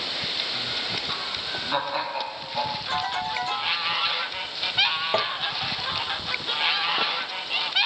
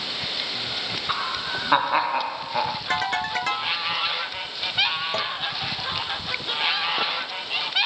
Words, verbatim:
(no speech)